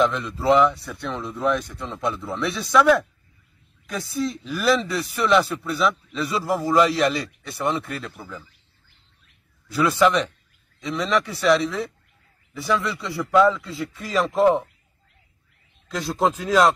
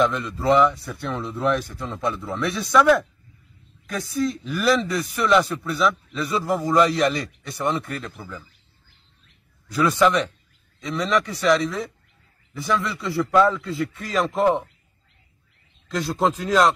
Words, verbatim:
avaient le droit, certains ont le droit et certains n'ont pas le droit. Mais je savais que si l'un de ceux-là se présente, les autres vont vouloir y aller et ça va nous créer des problèmes. Je le savais. Et maintenant que c'est arrivé, les gens veulent que je parle, que je crie encore, que je continue à